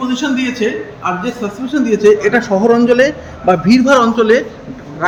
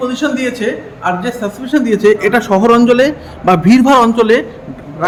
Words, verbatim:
position দিয়েছে আর যে suspension দিয়েছে এটা শহর অঞ্চলে বা ভিড়ভাড় অঞ্চলে